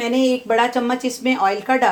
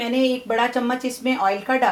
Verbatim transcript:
मैंने एक बड़ा चम्मच इसमें ऑयल का डाल